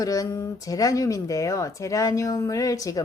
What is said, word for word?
오늘은 제라늄인데요. 제라늄을 지금